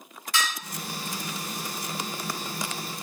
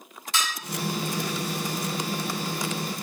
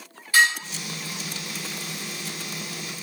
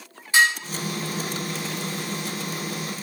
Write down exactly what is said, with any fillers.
(no speech)